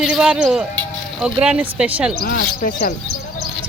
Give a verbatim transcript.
సిరివారు ఒగ్రాని special special